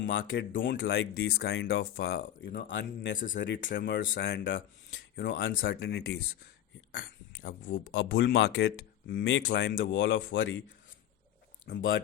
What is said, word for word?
market don't like these kind of uh, you know unnecessary tremors and uh, you know uncertainties. A, a bull market may climb the wall of worry, but